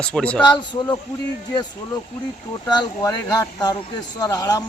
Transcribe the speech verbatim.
total ষোলো কুড়ি যে ষোলো কুড়ি টোটাল গড়েঘাট তারকেশ্বর আরাম